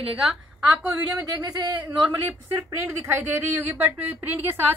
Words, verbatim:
मिलेगा। आपको वीडियो में देखने से नॉर्मली सिर्फ प्रिंट दिखाई दे रही होगी, बट प्रिंट के साथ